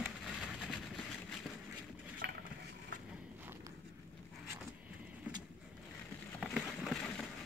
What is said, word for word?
(no speech)